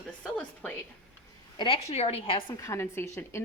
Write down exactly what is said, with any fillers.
the Sillas plate, it actually already has some condensation in